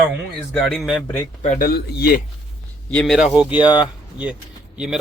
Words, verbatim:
हूँ इस गाड़ी में ब्रेक पैडल, ये ये मेरा हो गया, ये ये मेरा